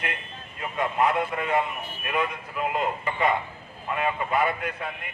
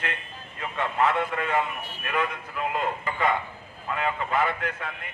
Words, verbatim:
ఈ యొక్క మాదక ద్రవ్యాలను నిరోధించడంలో మన యొక్క భారతదేశాన్ని